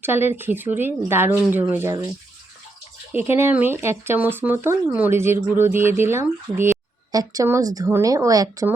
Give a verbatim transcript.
চালের খিচুড়ি দারুণ জমে যাবে। এখানে আমি এক চামচ মতন মরিচের গুঁড়ো দিয়ে দিলাম, দিয়ে এক চামচ ধনে ও এক চামচ